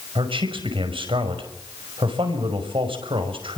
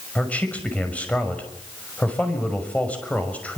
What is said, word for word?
Her cheeks became scarlet. Her funny little false curls